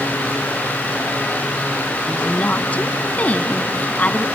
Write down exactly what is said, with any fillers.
Not a thing. I don't